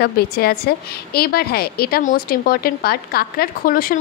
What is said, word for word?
বেঁচে আছে। এইবার হ্যাঁ, এটা মোস্ট ইম্পর্টেন্ট পার্ট, কাঁকড়ার খোলসের